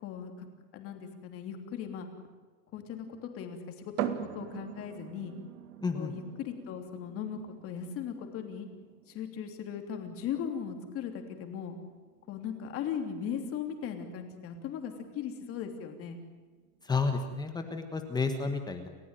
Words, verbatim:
こう、かなんですかね、ゆっくり、ま、紅茶のことと言いますか、仕事のことを考えずに、こうゆっうんうん。くりとその飲むこと、休むことに集中する多分じゅうごふんを作るだけでも、こうなんかある意味瞑想みたいな感じで頭がすっきりしそうですよね。そうですね。ほんとにこう瞑想みたいな